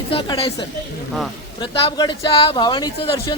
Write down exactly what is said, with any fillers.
काढायचं. प्रतापगडच्या भवानीचं दर्शन